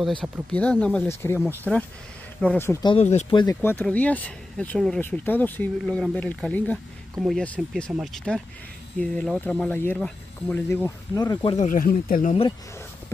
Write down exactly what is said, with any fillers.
de esa propiedad. Nada más les quería mostrar los resultados después de cuatro días. Estos son los resultados. Si logran ver el calinga como ya se empieza a marchitar, y de la otra mala hierba, como les digo, no recuerdo realmente el nombre,